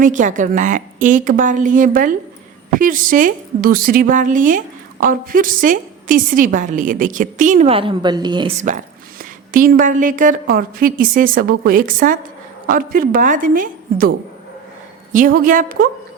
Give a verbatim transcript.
हमें क्या करना है, एक बार लिए बल, फिर से दूसरी बार लिए और फिर से तीसरी बार लिए। देखिए तीन बार हम बल लिए, इस बार तीन बार लेकर और फिर इसे सबों को एक साथ और फिर बाद में दो, ये हो गया आपको